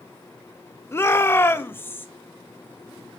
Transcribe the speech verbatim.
Loose!